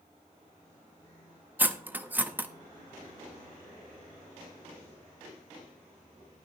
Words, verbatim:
(no speech)